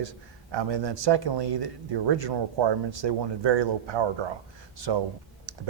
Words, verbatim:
Um, and then secondly, the, the original requirements, they wanted very low power draw. So